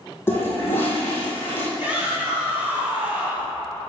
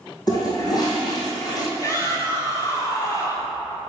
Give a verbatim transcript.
(no speech)